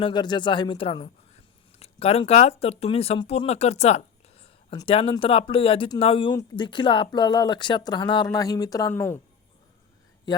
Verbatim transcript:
गरजेचं आहे मित्रांनो. कारण का तर तुम्ही संपूर्ण करचाल आणि त्यानंतर आपलं यादीत नाव येऊन देखील आपल्याला लक्षात राहणार नाही मित्रांनो.